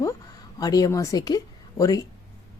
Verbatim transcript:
ஆடி அமாவாசைக்கு ஒரு